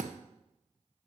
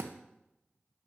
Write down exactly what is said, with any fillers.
(no speech)